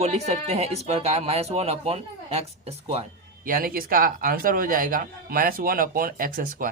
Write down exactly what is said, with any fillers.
को लिख सकते हैं इस प्रकार minus one upon x square, यानी कि इसका आंसर हो जाएगा minus one upon x square.